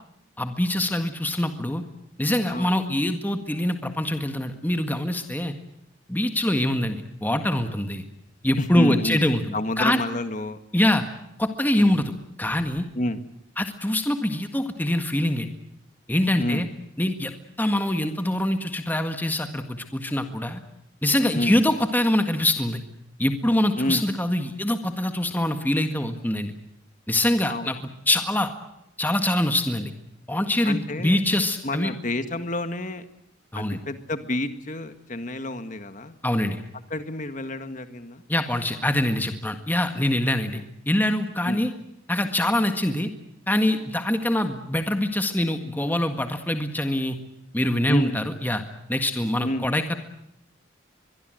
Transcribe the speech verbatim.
ఆ బీచెస్‌లో అవి చూస్తున్నప్పుడు నిజంగా మనం ఏదో తెలియని ప్రపంచంకెళ్తున్నట్టు. మీరు గమనిస్తే బీచ్‌లో ఏముందండి? వాటర్ ఉంటుంది. ఎప్పుడూ వచ్చేదే ఉంటుంది. సముద్రం కానీ అలలు. యాహ్! కొత్తగా ఏముండదు. కానీ హ్మ్. అది చూస్తున్నప్పుడు ఏదో ఒక తెలియని ఫీలింగండి. ఏంటంటే హ్మ్. నేను ఎంత మనం ఎంత దూరం నుంచొచ్చి ట్రావెల్ చేసి అక్కడికొచ్చి కూర్చున్నా కూడా నిజంగా హ్మ్. ఏదో కొత్తగా మనకనిపిస్తుంది. ఎప్పుడు మనం హ్మ్. చూసింది కాదు. ఏదో కొత్తగా చూస్తున్నాం అన్న ఫీలయితే అవుతుందండి. నిజంగా అవును. నాకు చాలా, చాలా చాలా నచ్చుతుందండి. పాండిచ్చేరి అంటే బీచెస్ మన అవి దేశంలోనే అతి అవునండి. పెద్ద బీచ్ చెన్నైలో ఉంది గదా! అవునండి. అక్కడికి మీరు వెళ్ళడం జరిగిందా? యాహ్! పాండిచ్చేరి అదేనండి చెప్తున్నాను. యాహ్! నేనెళ్ళానండి. ఎళ్ళాను హ్మ్. కానీ నాకది చాలా నచ్చింది. కానీ దానికన్నా బెటర్ బీచెస్ నేను గోవాలో బటర్‌ఫ్లై బీచ్ అని మీరు వినే హ్మ్. ఉంటారు. యాహ్! నెక్స్ట్ మన హ్మ్. కొడైక